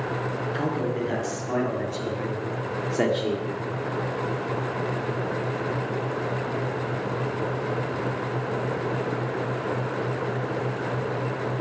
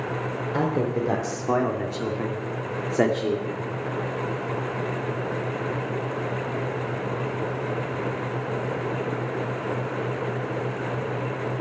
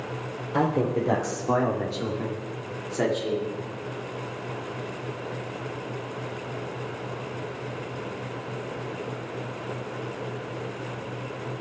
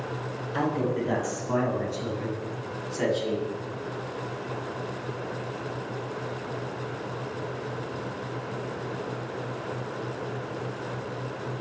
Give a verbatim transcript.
"I think the ducks spoil their children," said she.